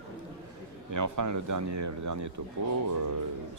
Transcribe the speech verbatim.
Et enfin, le dernier, le dernier topo, euh,